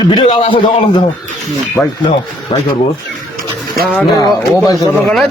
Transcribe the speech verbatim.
video আছে কেমন আছে ভাই ভাই করবো ও ভাই